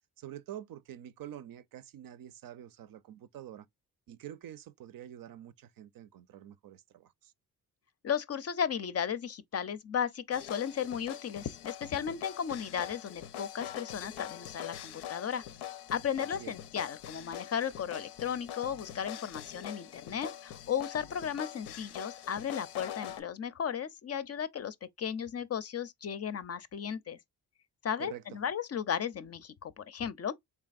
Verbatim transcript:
sobre todo porque en mi colonia casi nadie sabe usar la computadora y creo que eso podría ayudar a mucha gente a encontrar mejores trabajos. Los cursos de habilidades digitales básicas suelen ser muy útiles, especialmente en comunidades donde pocas personas saben usar la computadora. Aprender lo Cierto. esencial, como manejar el correo electrónico, buscar información en Internet o usar programas sencillos, abre la puerta a empleos mejores y ayuda a que los pequeños negocios lleguen a más clientes. ¿Sabes? En Correcto. varios lugares de México, por ejemplo,